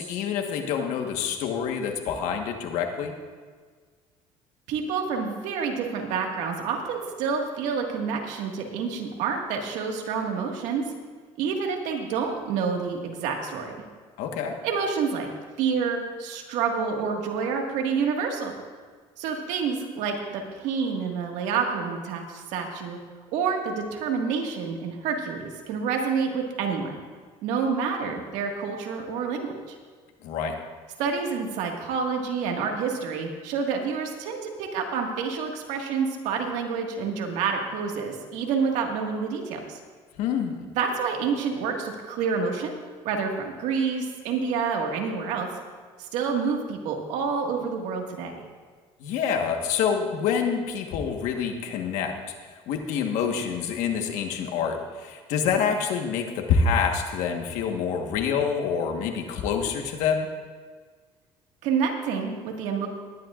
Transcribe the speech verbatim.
even if they don't know the story that's behind it directly? People from very different backgrounds often still feel a connection to ancient art that shows strong emotions, even if they don't know the exact story. Okay. Emotions like fear, struggle, or joy are pretty universal. So things like the pain in the Laocoon ta- statue or the determination in Hercules can resonate with anyone, no matter their culture or language. Right. Studies in psychology and art history show that viewers tend to pick up on facial expressions, body language, and dramatic poses, even without knowing the details. Hmm. That's why ancient works with clear emotion, whether from Greece, India, or anywhere else, still move people all over the world today. Yeah, so when people really connect with the emotions in this ancient art, does that actually make the past then feel more real or maybe closer to them? Connecting with the emo-